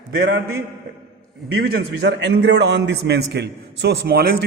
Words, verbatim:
there are the divisions which are engraved on this main scale. So smallest